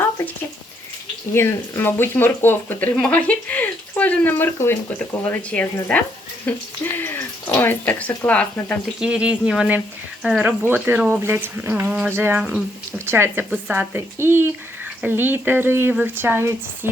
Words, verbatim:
лапочки. Він, мабуть, морковку тримає. Схоже на морквинку таку величезну, да? Ось, так що класно. Там такі різні вони роботи роблять. Вже вчаться писати і літери вивчають всі.